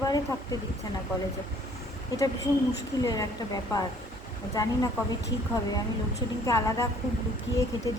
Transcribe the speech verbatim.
এবারে থাকতে দিচ্ছে না কলেজে। এটা ভীষণ মুশকিলের একটা ব্যাপার, জানি না কবে ঠিক হবে। আমি লোডশেডিংকে আলাদা খুব লুকিয়ে খেটে